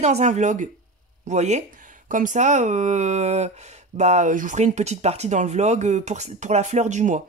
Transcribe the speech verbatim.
dans un vlog. Vous voyez? Comme ça, euh, bah, je vous ferai une petite partie dans le vlog pour, pour la fleur du mois.